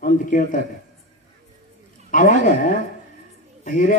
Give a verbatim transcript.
ಅಂತ ಕೇಳ್ತಾರೆ. ಅವಾಗ ಹಿರಿಯ